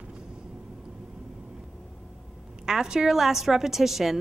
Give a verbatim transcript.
After your last repetition,